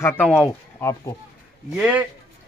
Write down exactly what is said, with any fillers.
खाता हूँ, आओ आपको ये